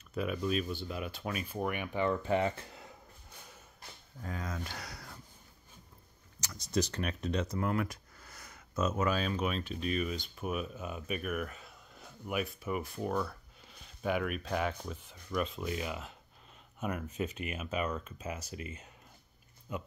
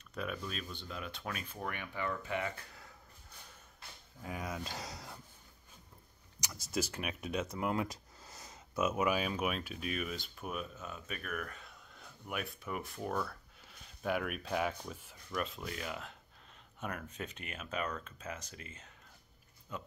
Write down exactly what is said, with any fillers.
that I believe was about a twenty-four amp hour pack, and it's disconnected at the moment. But what I am going to do is put a bigger LifePo four battery pack with roughly a one hundred fifty amp hour capacity up